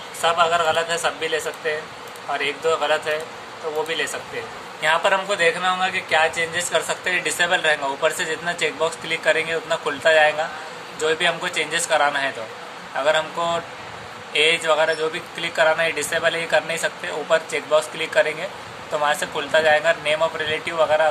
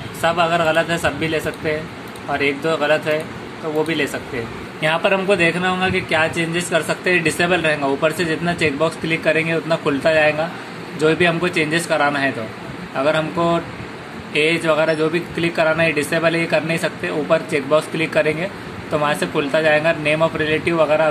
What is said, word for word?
सब अगर गलत है सब भी ले सकते हैं, और एक दो गलत है तो वो भी ले सकते हैं। यहाँ पर हमको देखना होगा कि क्या चेंजेस कर सकते हैं। डिसेबल रहेगा, ऊपर से जितना चेकबॉक्स क्लिक करेंगे उतना खुलता जाएगा जो भी हमको चेंजेस कराना है। तो अगर हमको एज वगैरह जो भी क्लिक कराना है डिसेबल ये कर नहीं सकते, ऊपर चेकबॉक्स क्लिक करेंगे तो वहाँ से खुलता जाएगा। नेम ऑफ रिलेटिव वगैरह